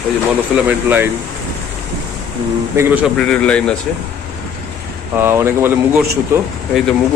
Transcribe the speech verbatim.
এই যে monofilament line, এগুলো সব ব্রিডেড লাইন আছে। অনেকে বলে মুগর সুতো, এই তো মুগর